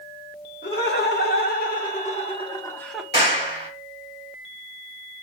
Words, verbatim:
(no speech)